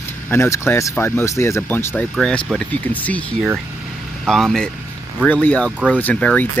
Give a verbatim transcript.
I know it's classified mostly as a bunch type grass, but if you can see here, um, it really uh, grows in very